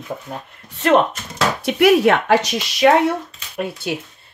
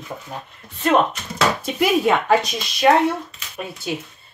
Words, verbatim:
Все, теперь я очищаю эти